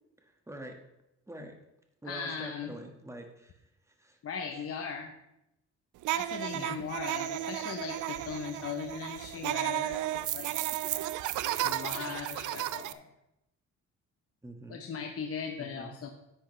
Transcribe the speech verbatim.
Right. Right. We're all Um, struggling. Like, right, we are. It's gonna be even more, especially with like the film and television industry. Like, a lot of, mm-hmm. which might be good, but it also